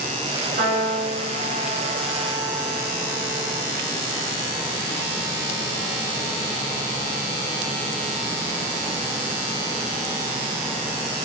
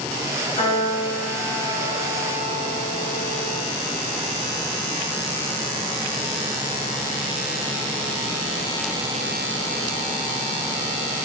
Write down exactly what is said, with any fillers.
(no speech)